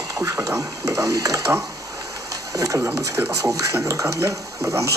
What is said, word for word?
ኩሽ በጣም በጣም ይቅርታ። ከዛም በፊት የጠፋሁብሽ ነገር ካለ በጣም